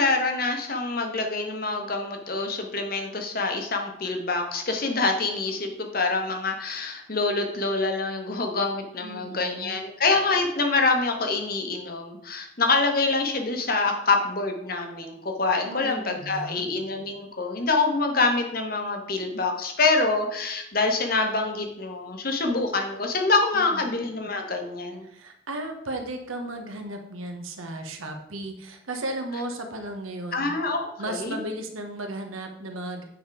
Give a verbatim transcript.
Naranasang maglagay ng mga gamot o suplemento sa isang pill box. Kasi dati iniisip ko parang mga lolo't lola lang yung gumagamit ng mga ganyan. Kaya kahit na marami ako iniinom, nakalagay lang siya dun sa cupboard namin. Kukuhain ko lang pagka iinumin ko. Hindi ako gumagamit ng mga pill box. Pero dahil sa nabanggit mo, susubukan ko. Saan ba ako makakabili ng mga ganyan? Ah, puwede kang maghanap niyan sa Shopee. Kasi alam mo sa panahon ngayon, Ah, mas okey. mabilis ng maghanap ng mga